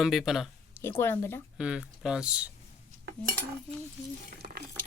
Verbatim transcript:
कोळंबी पण ही कोळंबी ना प्रॉन्स